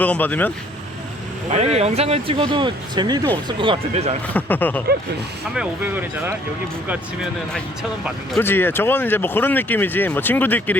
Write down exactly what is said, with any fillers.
오백 원 받으면? 만약에 영상을 찍어도 재미도 없을 것 같은데 잘. 삼에 오백 원이잖아. 여기 물가 치면은 한 이천 원 받는 거야. 그치. 저거는 이제 뭐 그런 느낌이지. 뭐 친구들끼리